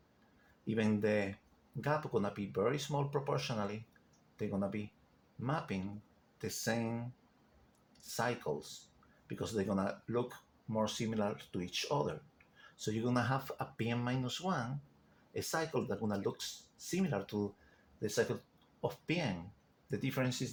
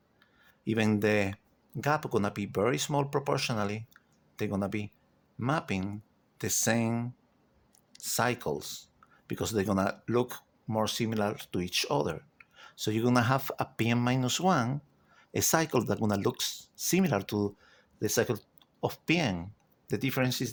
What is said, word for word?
Even the gap gonna be very small proportionally. They're gonna be mapping the same cycles because they're gonna look more similar to each other. So you're gonna have a P n minus one, a cycle that's gonna look similar to the cycle of P n. The difference is